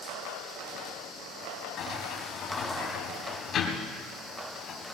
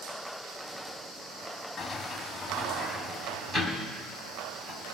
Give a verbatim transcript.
(no speech)